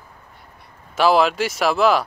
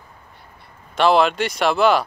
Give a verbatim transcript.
تا واردی سبا